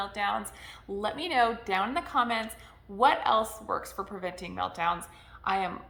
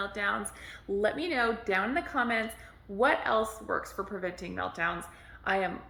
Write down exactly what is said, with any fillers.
meltdowns. Let me know down in the comments what else works for preventing meltdowns. I am